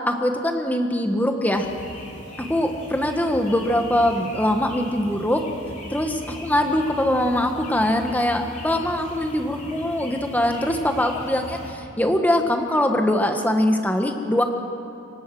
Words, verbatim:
Aku itu kan mimpi buruk ya. Aku pernah tuh beberapa lama mimpi buruk. Terus aku ngadu ke papa mama aku kan, kayak, "Mama, aku mimpi buruk mulu," gitu kan. Terus papa aku bilangnya, "Ya udah, kamu kalau berdoa selama ini sekali, dua